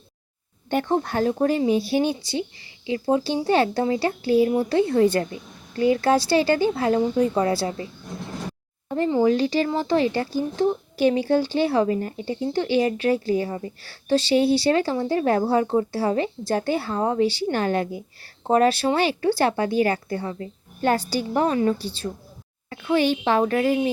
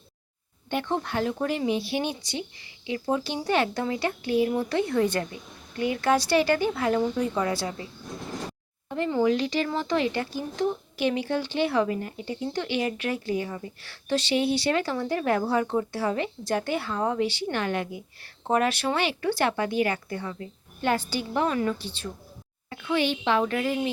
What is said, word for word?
দেখো ভালো করে মেখে নিচ্ছি। এরপর কিন্তু একদম এটা ক্লের মতোই হয়ে যাবে। ক্লের কাজটা এটা দিয়ে ভালো মতোই করা যাবে। তবে মোল্ডিটের মতো এটা কিন্তু কেমিক্যাল ক্লে হবে না, এটা কিন্তু এয়ার ড্রাই ক্লে হবে। তো সেই হিসেবে তোমাদের ব্যবহার করতে হবে যাতে হাওয়া বেশি না লাগে। করার সময় একটু চাপা দিয়ে রাখতে হবে, প্লাস্টিক বা অন্য কিছু। দেখো এই পাউডারের